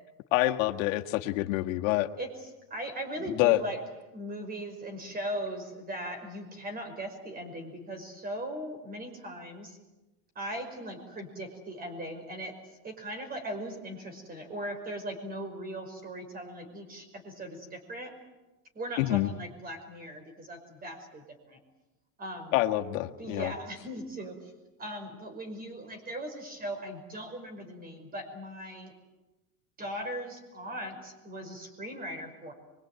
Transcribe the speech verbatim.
I loved it, it's such a good movie, but It's I I really do the like movies and shows that you cannot guess the ending because so many times I can, like, predict the ending, and it's it kind of like I lose interest in it, or if there's, like, no real storytelling, like, each episode is different. We're not talking Mhm. like Black Mirror because that's vastly different. Um, I love that, but yeah. yeah, me too. Um, but when you like, there was a show, I don't remember the name, but my daughter's aunt was a screenwriter for